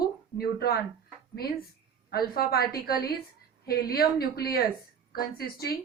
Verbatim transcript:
neutron means alpha particle is helium nucleus consisting